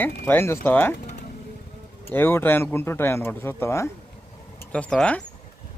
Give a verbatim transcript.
Train చూస్తావా? ఏ ఊరు train? Guntur train అనుకుంటా. చూస్తావా? చూస్తావా?